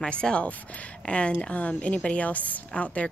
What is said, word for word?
myself and um, anybody else out there